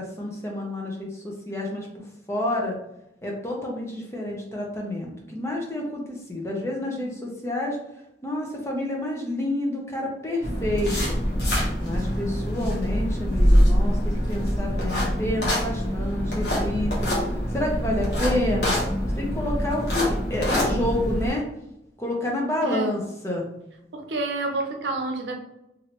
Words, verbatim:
ação de semana lá nas redes sociais, mas por fora é totalmente diferente o tratamento. O que mais tem acontecido? Às vezes nas redes sociais, nossa, a família é mais linda, o cara perfeito. Mas pessoalmente, meus irmãos, tem que pensar apenas bastante, refletir. Será que vale a pena? Você tem que colocar o que é o jogo, né? Colocar na balança. Porque eu vou ficar longe da